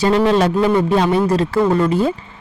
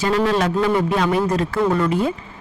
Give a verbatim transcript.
ஜனன லக்னம் எப்படி அமைந்திருக்கு, உங்களுடைய